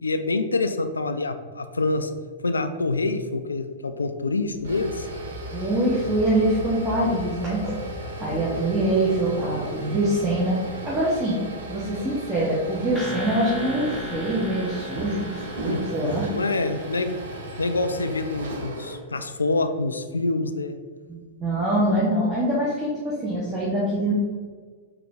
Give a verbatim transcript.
E é bem interessante, tava ali a a França. Foi na Torre Eiffel, que que é o ponto turístico deles? Fui, fui, a gente foi vários, né. Aí a Torre Eiffel, a o Rio Sena. Agora assim, vou ser sincera, o Rio Sena eu acho meio feio, meio sujo, escuro, sei lá. Não é não é não é igual você vê nos nas fotos, nos filmes, né. Não, não é não. Ainda mais que, tipo assim, eu saí daqui de